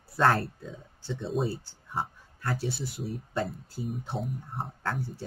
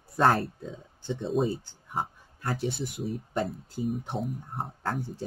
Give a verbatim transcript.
在的这个位置哈，它就是属于本厅通哈，当时就